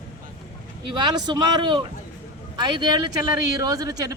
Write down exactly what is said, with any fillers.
ఇవాళ సుమారు ఐదేళ్లు చెల్లరి ఈ రోజున చని